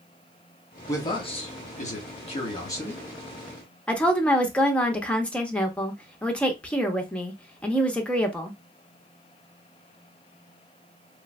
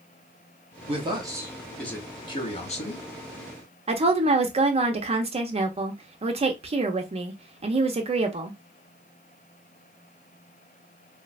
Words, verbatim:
With us? Is it curiosity? I told him I was going on to Constantinople and would take Peter with me, and he was agreeable.